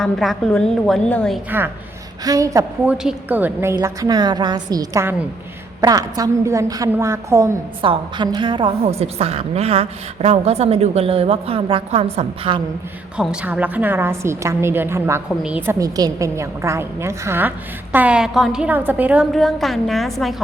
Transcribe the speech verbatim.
ความรักล้วนๆเลยค่ะให้กับผู้ที่เกิดในลัคนาราศีกันประจำเดือนธันวาคมสองพันห้าร้อยหกสิบสามนะคะเราก็จะมาดูกันเลยว่าความรักความสัมพันธ์ของชาวลัคนาราศีกันในเดือนธันวาคมนี้จะมีเกณฑ์เป็นอย่างไรนะคะแต่ก่อนที่เราจะไปเริ่มเรื่องกันนะสมัย